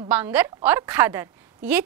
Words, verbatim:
बांगर और खादर, ये